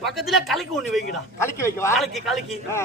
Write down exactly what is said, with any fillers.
பக்கத்துல கலக்கி ஒண்ணு வைங்கடா. கலக்கி வைக்கவா? கலக்கி கலக்கி